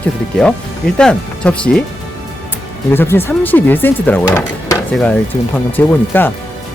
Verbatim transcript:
드릴게요. 일단 접시, 이거 접시 삼십일 센티미터더라고요. 제가 지금 방금 재보니까